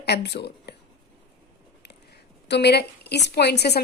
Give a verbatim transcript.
Absorbed. तो मेरा इस पॉइंट से